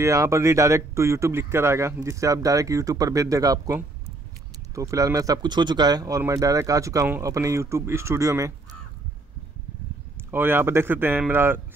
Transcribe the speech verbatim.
यहाँ पर redirect to YouTube लिख कर आएगा, जिससे आप डायरेक्ट यूट्यूब पर भेज देगा आपको। तो फिलहाल मेरा सब कुछ हो चुका है और मैं डायरेक्ट आ चुका हूँ अपने यूट्यूब स्टूडियो में। और यहाँ पर देख सकते हैं मेरा